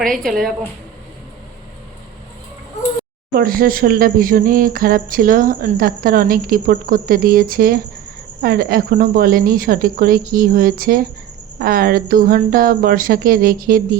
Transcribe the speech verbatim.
পরেই চলে যাব। বর্ষার শরীরটা ভীষণই খারাপ ছিল, ডাক্তার অনেক রিপোর্ট করতে দিয়েছে আর এখনও বলেনি সঠিক করে কি হয়েছে। আর দু ঘন্টা বর্ষাকে রেখে দিয়ে